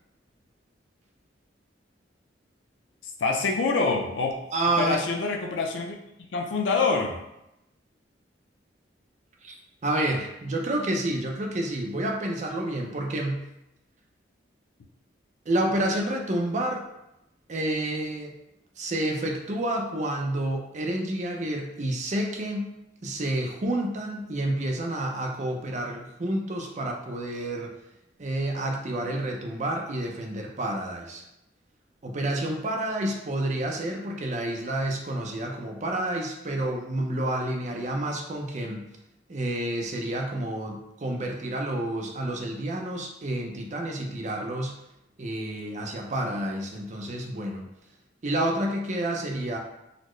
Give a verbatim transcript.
¿Estás seguro? Ay, Operación de recuperación de Titán Fundador. a ver, yo creo que sí, yo creo que sí. Voy a pensarlo bien, porque la operación retumbar eh, se efectúa cuando Eren Jaeger y Zeke se juntan y empiezan a, a cooperar juntos para poder eh, activar el retumbar y defender Paradise. Operación Paradise podría ser porque la isla es conocida como Paradise, pero lo alinearía más con que eh, sería como convertir a los, a los eldianos en titanes y tirarlos eh, hacia Paradise. Entonces, bueno. Y la otra que queda sería